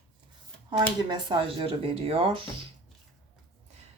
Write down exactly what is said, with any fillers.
Hangi mesajları veriyor?